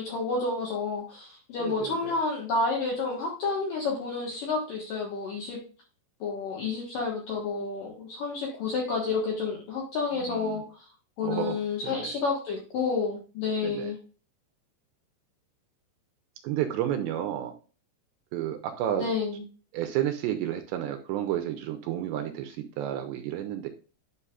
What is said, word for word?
적어져서 이제 뭐 네네네. 청년 나이를 좀 확장해서 보는 시각도 있어요. 뭐 이십 뭐 이십 살부터 뭐 삼십구 세까지 이렇게 좀 확장해서 음. 어 보는 세 네네. 시각도 있고 네네. 네. 근데 그러면요. 그 아까 네. 에스엔에스 얘기를 했잖아요. 그런 거에서 이제 좀 도움이 많이 될 수 있다라고 얘기를 했는데